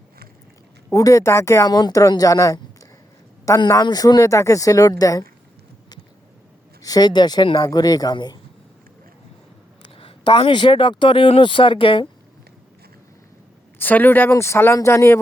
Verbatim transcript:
উঠে তাকে আমন্ত্রণ জানায়, তার নাম শুনে তাকে স্যালুট দেয়। সেই দেশের নাগরিক আমি। তা আমি সেই ডক্টর ইউনূস স্যারকে স্যালুট এবং সালাম জানিয়ে